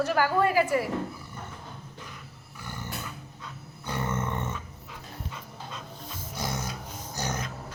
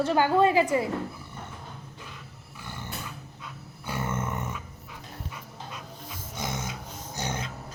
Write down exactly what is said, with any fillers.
যে বাঘ হয়ে গেছে।